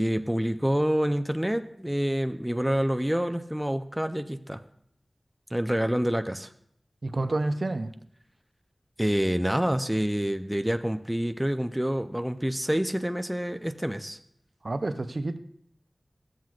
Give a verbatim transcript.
Y publicó en internet, eh, mi polola lo vio, lo fuimos a buscar y aquí está, el regalón de la casa. ¿Y cuántos años tiene? Eh, nada, sí, debería cumplir, creo que cumplió, va a cumplir seis siete meses este mes. Ah, pero está chiquito.